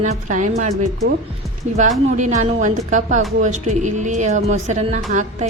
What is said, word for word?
Fry ಮಾಡಬೇಕು. ಇವಾಗ ನೋಡಿ ನಾನು ಒಂದು ಕಪ್ ಆಗುವಷ್ಟು ಇಲ್ಲಿ ಮೊಸರನ್ನ ಹಾಕ್ತಾ